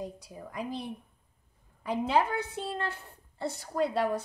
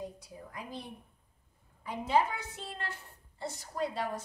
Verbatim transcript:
big too. I mean, I never seen a, a squid that was